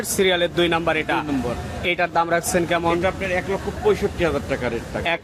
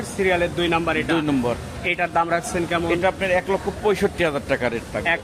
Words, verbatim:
সিরিয়ালের দুই নাম্বার, এটা দুই নম্বর। এটার দাম রাখছেন কেমন? এটা আপনার এক লক্ষ পঁয়ষট্টি হাজার টাকা রেট থাকে।